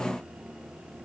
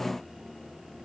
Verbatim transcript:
(no speech)